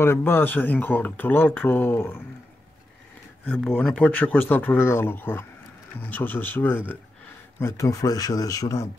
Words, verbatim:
Base in corto, l'altro è buono. E poi c'è quest'altro regalo qua, non so se si vede, metto un flash adesso un attimo.